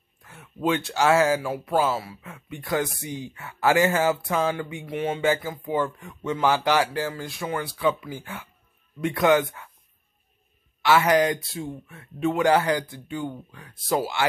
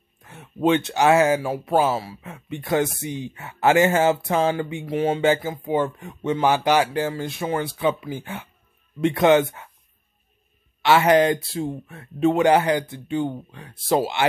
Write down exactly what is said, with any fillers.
which I had no problem because, see, I didn't have time to be going back and forth with my goddamn insurance company because I had to do what I had to do so I